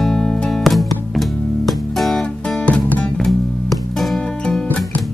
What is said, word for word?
(no speech)